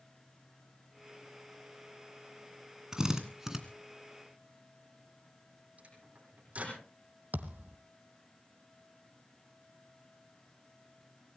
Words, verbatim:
(no speech)